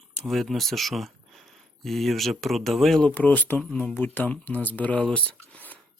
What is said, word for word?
виднося, що її вже продавило просто, мабуть, там назбиралось